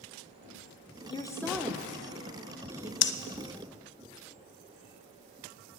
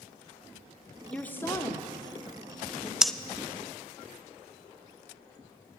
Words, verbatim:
Your son.